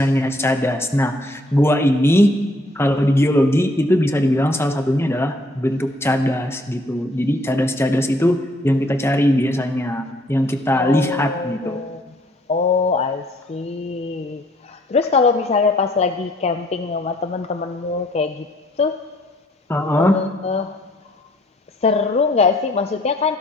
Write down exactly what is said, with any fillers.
cadas. Nah, gua ini kalau di geologi itu bisa dibilang salah satunya adalah bentuk cadas gitu. Jadi cadas-cadas itu yang kita cari biasanya, yang kita lihat gitu. Oh, I see. Terus kalau misalnya pas lagi camping sama temen-temenmu kayak gitu, uh-huh. uh, seru nggak sih? Maksudnya kan